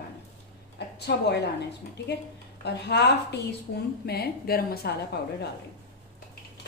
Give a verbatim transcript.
अच्छा बॉयल आना है इसमें, ठीक है। और हाफ टी स्पून मैं गरम मसाला पाउडर डाल रही हूँ।